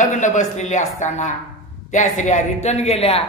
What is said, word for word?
लग्न बसलेले असताना त्या स्त्रिया रिटर्न गेल्या.